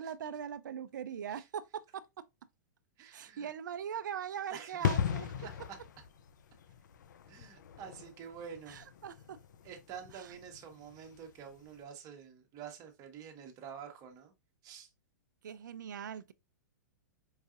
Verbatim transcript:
la tarde a la peluquería. Y el marido que vaya a ver qué hace. Así que bueno, están también esos momentos que a uno lo hacen, lo hacen feliz en el trabajo, ¿no? Qué genial.